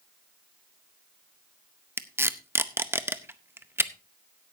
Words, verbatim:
(no speech)